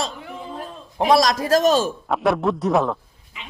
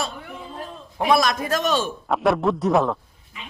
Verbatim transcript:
আমার লাঠি দেবো? আপনার বুদ্ধি ভালো।